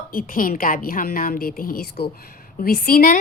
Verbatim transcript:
ethane का भी हम नाम देते हैं इसको विसिनल